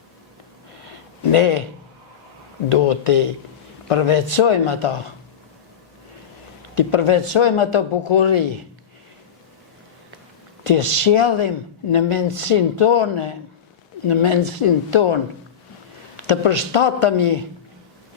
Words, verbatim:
Ne do t'i përveçojmë ata, t'i përveçojmë ata bukuri, t'i sjellim në mendsinë tonë, në mendsinë tonë, të përshtatemi